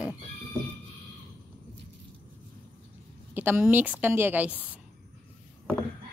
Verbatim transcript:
Kita mixkan dia guys.